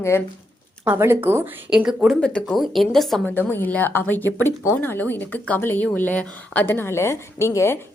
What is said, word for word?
அவளுக்கும் எங்கள் குடும்பத்துக்கும் எந்த சம்மந்தமும் இல்லை. அவள் எப்படி போனாலும் எனக்கு கவலையும் இல்லை. அதனால் நீங்கள்